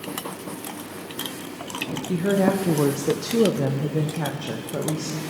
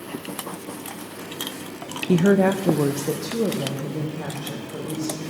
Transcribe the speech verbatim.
He heard afterwards that two of them had been captured, but we